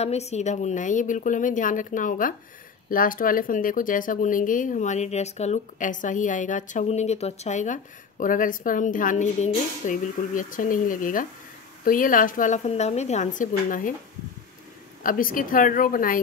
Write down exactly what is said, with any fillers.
हमें सीधा बुनना है, ये बिल्कुल हमें ध्यान रखना होगा। लास्ट वाले फंदे को जैसा बुनेंगे हमारी ड्रेस का लुक ऐसा ही आएगा। अच्छा बुनेंगे तो अच्छा आएगा, और अगर इस पर हम ध्यान नहीं देंगे तो ये बिल्कुल भी अच्छा नहीं लगेगा। तो ये लास्ट वाला फंदा हमें ध्यान से बुनना है। अब इसकी थर्ड रो बनाएंगे।